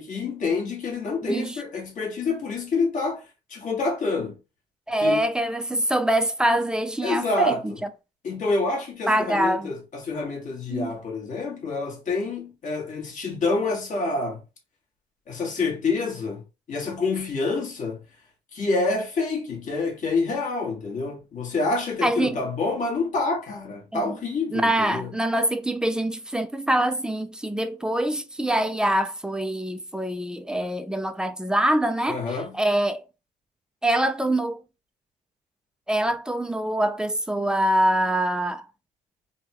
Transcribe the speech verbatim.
que entende que ele não tem Ixi. expertise, é por isso que ele está te contratando. É, e... que se soubesse fazer, tinha Exato. feito. Já. Então, eu acho que as ferramentas, as ferramentas de I A, por exemplo, elas têm, eles te dão essa, essa certeza e essa confiança que é fake, que é, que é irreal, entendeu? Você acha que a aquilo gente... tá bom, mas não tá, cara. Tá horrível. Na, na nossa equipe, a gente sempre fala assim, que depois que a I A foi, foi é, democratizada, né? Uhum. É, ela tornou, ela tornou a pessoa